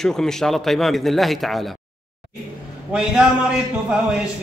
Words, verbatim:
نشوفكم إن شاء الله طيبان بإذن الله تعالى. وإذا مرضت فهو يشفي